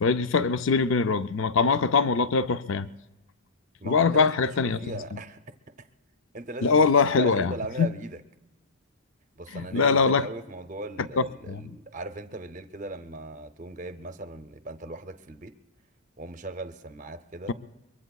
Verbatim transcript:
فدي الفرق بس بيني وبين الراجل، انما طعمها كطعم والله طلع تحفه يعني. ما هو وبعرف انت بعمل لازم حاجات تانية أصلاً. تخليها انت لا لازم والله تخليها حلوه تفضل يعني. عاملها بايدك. بص انا ليا لا لا مزاج والله قوي في موضوع ال... كانت ال... تحفه. ال... عارف انت بالليل كده لما تقوم جايب مثلا، يبقى انت لوحدك في البيت، وقوم مشغل السماعات كده،